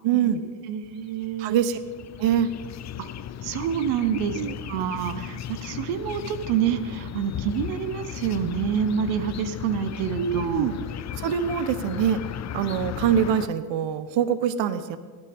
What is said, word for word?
うん。へ激しえ。いね。あ、そうなんですか。またそれもちょっとね、あの、気になりますよね、あんまり激しく泣いてると。うん。それもですね、あの、管理会社にこう報告したんですよ。